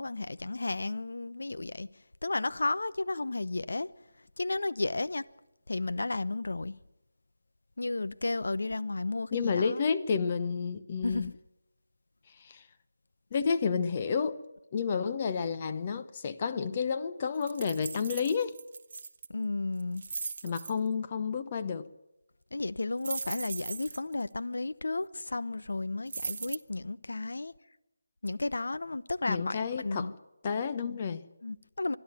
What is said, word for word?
quan hệ chẳng hạn, ví dụ vậy. Tức là nó khó chứ nó không hề dễ. Chứ nếu nó dễ nha thì mình đã làm luôn rồi. Như kêu ờ đi ra ngoài mua cái Nhưng gì mà lý đó. thuyết thì mình ừm, lý thuyết thì mình hiểu, nhưng mà vấn đề là làm nó sẽ có những cái lấn cấn vấn đề về tâm lý ấy, Ừm, mà không không bước qua được. Thế vậy thì luôn luôn phải là giải quyết vấn đề tâm lý trước, xong rồi mới giải quyết những cái những cái đó, đúng không? Tức là Những mọi cái mình thực tế, đúng rồi. Ừ. Tức là mình